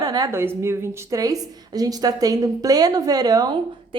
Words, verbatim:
né, dois mil e vinte e três, a gente está tendo em pleno verão